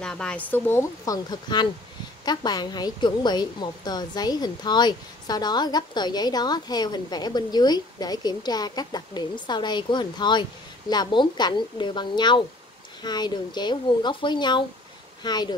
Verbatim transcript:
là bài số bốn phần thực hành. Các bạn hãy chuẩn bị một tờ giấy hình thoi, sau đó gấp tờ giấy đó theo hình vẽ bên dưới để kiểm tra các đặc điểm sau đây của hình thoi là bốn cạnh đều bằng nhau, hai đường chéo vuông góc với nhau, hai đường